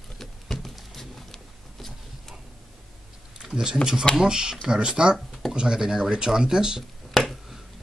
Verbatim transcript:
Desenchufamos, claro está, cosa que tenía que haber hecho antes.